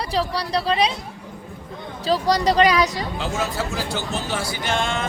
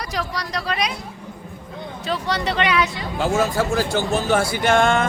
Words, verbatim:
চোখ বন্ধ করে চোখ বন্ধ করে হাসো। বাবুরাম সাপুরের চোখ বন্ধ হাসিটা